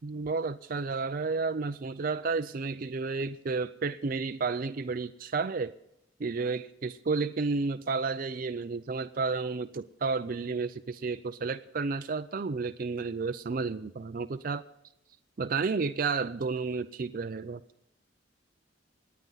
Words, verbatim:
बहुत अच्छा जा रहा है यार। मैं सोच रहा था इस समय की जो है एक पेट मेरी पालने की बड़ी इच्छा है कि जो है किसको लेकिन पाला जाए ये मैं नहीं समझ पा रहा हूँ। मैं कुत्ता और बिल्ली में से किसी एक को सेलेक्ट करना चाहता हूँ, लेकिन मैं जो है समझ नहीं पा रहा हूँ। कुछ आप बताएंगे क्या दोनों में ठीक रहेगा?